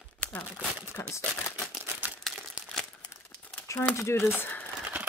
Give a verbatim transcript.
Oh, okay, it's kind of stuck. Trying to do this